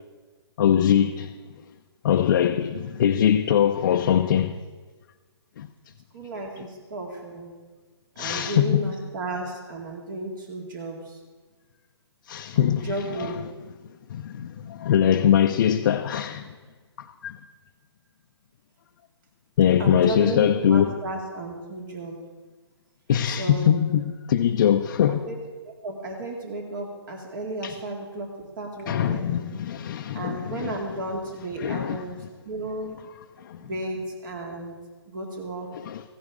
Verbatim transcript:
How is it? I was like, is it tough or something? School life is tough. Oh. I'm doing masters and I'm doing two jobs. Juggling. Like my sister, like I'm my juggling sister too. masters and two jobs. So Three job. I tend to wake up. I tend to wake up as early as five o'clock to start working, and when I'm done today, I will still bathe and go to work.